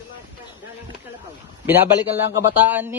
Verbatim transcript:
Binabalikan lang ang kabataan ni